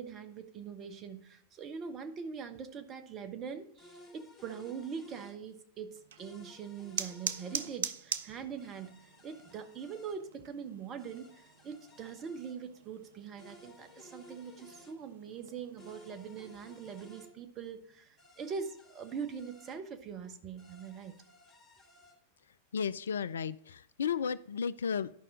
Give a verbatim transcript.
in hand with innovation. So, you know, one thing we understood that Lebanon, it proudly carries its ancient and its heritage hand in hand. It do- even though it's becoming modern, it doesn't leave its roots behind. I think that is something which is so amazing about Lebanon and the Lebanese people. It is a beauty in itself, if you ask me. Am I right? Yes, you are right. You know what? Like, uh,